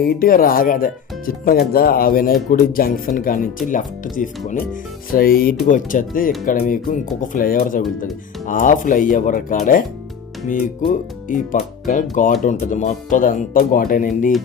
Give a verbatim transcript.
స్ట్రైట్గా రాగానే చెప్పాను కదా, ఆ వినాయకుడి జంక్షన్ కానించి లెఫ్ట్ తీసుకొని స్ట్రైట్గా వచ్చేస్తే ఇక్కడ మీకు ఇంకొక ఫ్లైఓవర్ తగులుతుంది. ఆ ఫ్లైఓవర్ కాడే మీకు ఈ పక్క ఘాట్ ఉంటుంది. మొత్తం అంతా ఘాటేనండి.